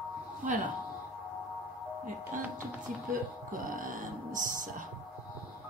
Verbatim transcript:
Voilà. Et un tout petit peu comme ça.